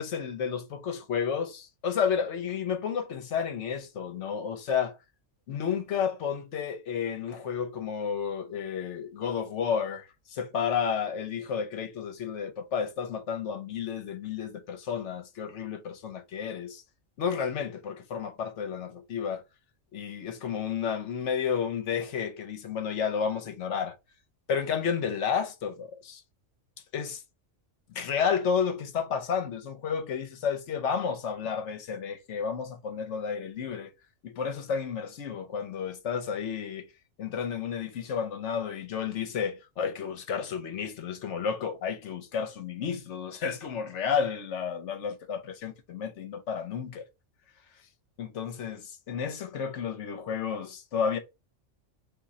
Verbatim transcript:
es el de los pocos juegos, o sea, a ver, y, y me pongo a pensar en esto, ¿no? O sea, nunca ponte en un juego como eh, God of War, se para el hijo de Kratos decirle, papá, estás matando a miles de miles de personas, qué horrible persona que eres. No realmente, porque forma parte de la narrativa, y es como una, medio un deje que dicen, bueno, ya lo vamos a ignorar. Pero en cambio en The Last of Us, es real todo lo que está pasando. Es un juego que dice, ¿sabes qué? Vamos a hablar de ese deje, vamos a ponerlo al aire libre. Y por eso es tan inmersivo cuando estás ahí entrando en un edificio abandonado y Joel dice, hay que buscar suministros. Es como, loco, hay que buscar suministros. O sea, es como real la, la, la, la presión que te mete y no para nunca. Entonces, en eso creo que los videojuegos todavía